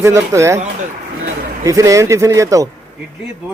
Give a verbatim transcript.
Tiffin దొరుకుతుంది. Tiffin ఏం tiffin చేస్తావు? ఇడ్లీ.